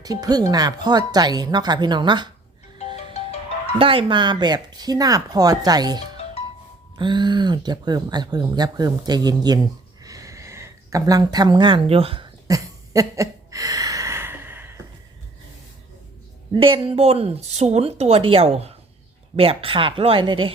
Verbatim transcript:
ที่พึ่งน่าพอใจเนาะค่ะพี่น้องเนาะได้มาแบบที่น่าพอใจอ้าวจะเพิ่มอ่ะเพิ่มอย่าเพิ่มใจเย็นๆกำลังทำงานอยู่ เด่นบนศูนย์ตัวเดียวแบบขาดร้อยเลยเด้